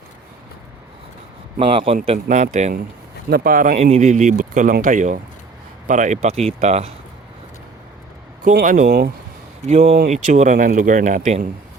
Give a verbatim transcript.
mga content natin na parang inililibot ko lang kayo para ipakita kung ano yung itsura ng lugar natin.